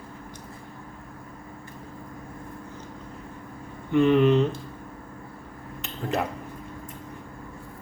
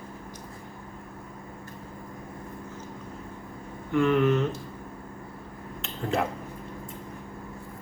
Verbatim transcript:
Hmm, sedap.